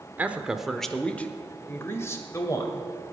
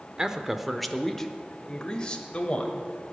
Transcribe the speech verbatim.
Africa furnished the wheat, and Greece the wine.